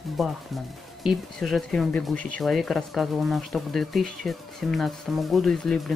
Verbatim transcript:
Бахман. И сюжет фильма «Бегущий человек» рассказывал нам, что к две тысячи семнадцатому году излюбленным